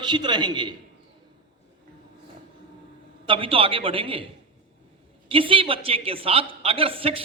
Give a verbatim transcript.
सुरक्षित रहेंगे तभी तो आगे बढ़ेंगे। किसी बच्चे के साथ अगर सेक्स